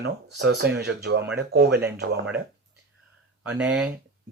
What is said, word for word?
નો સહસંયોજક જોવા મળે, કોવેલેન્ટ જોવા મળે. અને